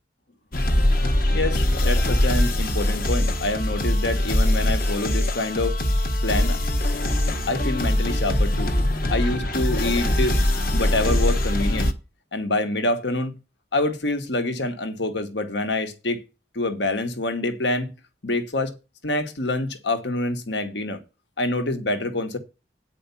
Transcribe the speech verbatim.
Yes, that's such an important point. I have noticed that even when I follow this kind of plan, I feel mentally sharper too. I used to eat whatever was convenient, and by mid afternoon, I would feel sluggish and unfocused. But when I stick to a balanced one day plan, breakfast, snacks, lunch, afternoon, and snack dinner, I notice better concept